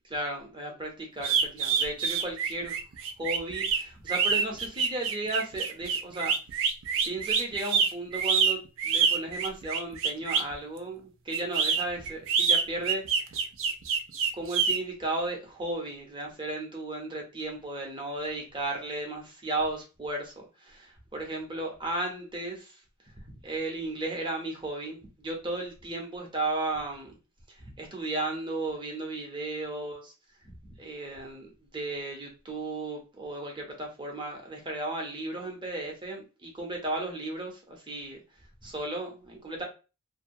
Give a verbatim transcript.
Claro, a practicar prácticamente. De hecho, que cualquier hobby, o sea, pero no sé si ya llega a ser, de- o sea, pienso que llega un punto cuando le pones demasiado empeño a algo que ya no deja de ser, que ya pierde como el significado de hobby, de hacer en tu entretiempo, de no dedicarle demasiado esfuerzo. Por ejemplo, antes el inglés era mi hobby. Yo todo el tiempo estaba mm, estudiando, viendo videos eh, de YouTube o de cualquier plataforma, descargaba libros en P D F y completaba los libros así solo, eh, completaba.